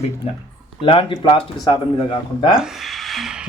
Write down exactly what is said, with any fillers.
బిట్న ఇలాంటి ప్లాస్టిక్ సాధన మీద కాకుండా